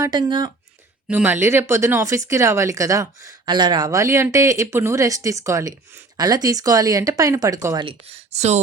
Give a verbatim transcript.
ఆటంగా నువ్వు మళ్ళీ రేపు పొద్దున ఆఫీస్కి రావాలి కదా, అలా రావాలి అంటే ఇప్పుడు నువ్వు రెస్ట్ తీసుకోవాలి, అలా తీసుకోవాలి అంటే పైన పడుకోవాలి. సో